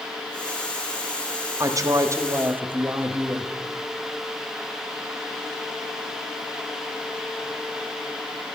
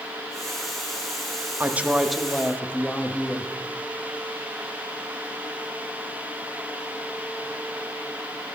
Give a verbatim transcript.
I try to laugh at the idea.